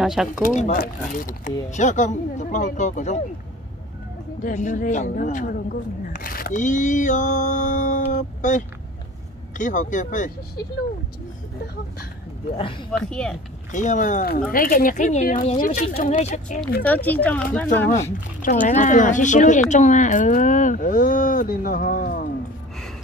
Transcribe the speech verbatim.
Chào cô. Chào con, tập lo cô của trong. Để nó đây nó cho đồng công nào. Ý ơ, pe, khí họ kia pe. Khí mà. Đây cái nhà cái nhà nhỏ nhà nó xích trong đây xích cái. Tôi xích trong nó trong trong lại là xích xích luôn trong mà. Ừ. Ừ, đi nó.